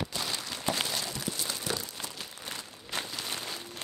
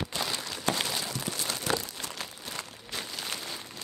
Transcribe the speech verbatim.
(no speech)